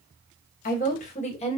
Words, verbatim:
I vote for the end